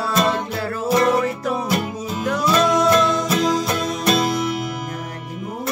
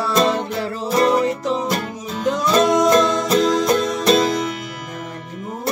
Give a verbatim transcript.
Naglaro itong mundo.